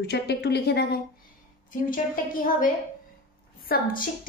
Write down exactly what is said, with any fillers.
ফিউচারটা একটু লিখে দেখায়। ফিউচারটা কি হবে? সাবজেক্ট